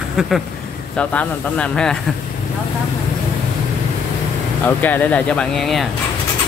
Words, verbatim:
sáu tám năm tám năm ha. Ok, để lại cho bạn nghe nha.